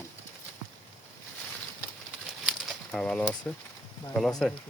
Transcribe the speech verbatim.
হ্যাঁ ভালো আছে, ভালো আছে।